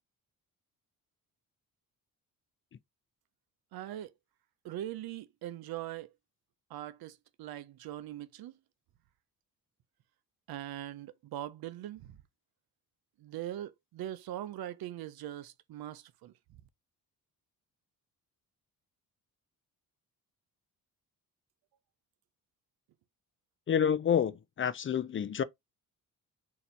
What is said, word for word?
I really enjoy artists like Johnny Mitchell and Bob Dylan. Their their songwriting is just masterful. You know, oh, absolutely. Jo-